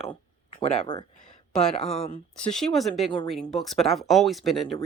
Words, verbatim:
know, whatever. But, um, so she wasn't big on reading books, but I've always been into